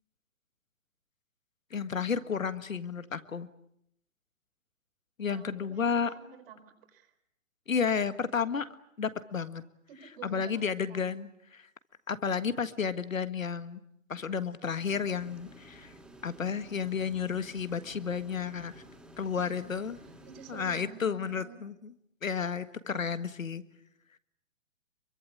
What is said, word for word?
Yang terakhir kurang sih menurut aku. Yang Oh, kedua dibandingkan yang pertama? iya, yang pertama dapet banget, apalagi di adegan apalagi pas di adegan yang pas udah mau terakhir yang, apa, yang dia nyuruh si Batsheba-nya keluar itu, Itu seru ah, banget. itu menurut ya itu keren sih.